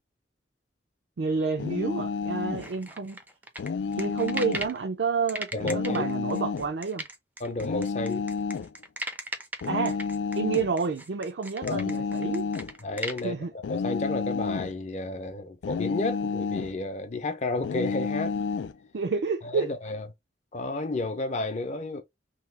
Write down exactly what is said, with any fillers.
Nghề lề hiếu à? À, em không em không quen lắm, anh có có cái bài nào nổi bật của anh ấy không? Con đường màu xanh. À, em nghe rồi nhưng mà em không nhớ tên nghệ sĩ. Đấy, đấy, màu xanh chắc là cái bài uh, phổ biến nhất, bởi vì uh, đi hát karaoke hay hát. Đấy, rồi uh, có nhiều cái bài nữa, ví dụ